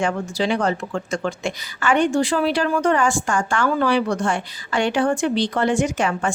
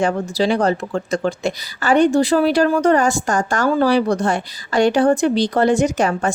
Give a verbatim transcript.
যাবো দুজনে গল্প করতে করতে। আর এই দুশো মিটার মতো রাস্তা, তাও নয় বোধ হয়। আর এটা হচ্ছে বি কলেজের ক্যাম্পাস।